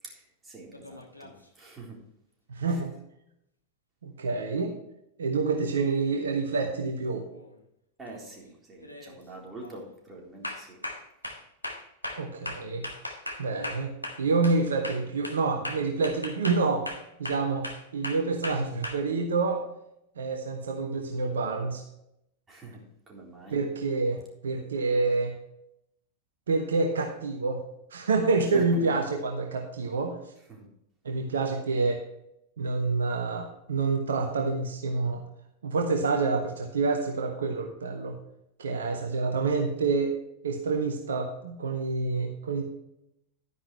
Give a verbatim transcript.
Sì, esatto. Ok, e dunque ti ci rifletti di più? Eh sì, sì, diciamo da adulto probabilmente sì. Ok, bene. Io mi rifletto di più, no, mi rifletto di più no, diciamo, il mio personaggio preferito è senza dubbio il signor Barnes. Come mai? Perché? Perché, perché è cattivo, che mi piace quando è cattivo e mi piace che non, eh, non tratta benissimo, forse esagera per certi versi, però è quello il bello, che è esageratamente estremista con i, con i